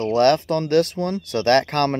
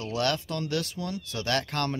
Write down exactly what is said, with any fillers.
left on this one, so that combination